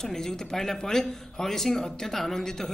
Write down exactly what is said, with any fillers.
ନିଯୁକ୍ତି ପାଇଲା ପରେ ହରି ସିଂ ଅତ୍ୟନ୍ତ ଆନନ୍ଦିତ